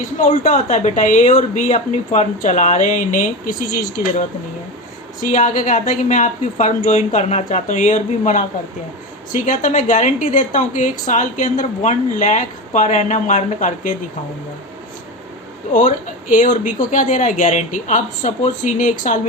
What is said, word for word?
इसमें उल्टा होता है बेटा, ए और बी अपनी फर्म चला रहे हैं, इन्हें किसी चीज़ की ज़रूरत नहीं है। सी आगे कहता है कि मैं आपकी फर्म ज्वाइन करना चाहता हूँ, ए और बी मना करते हैं। सी कहता है मैं गारंटी देता हूँ कि एक साल के अंदर one lakh per annum earn करके दिखाऊंगा, और ए और बी को क्या दे रहा है, गारंटी। अब सपोज सी ने एक साल में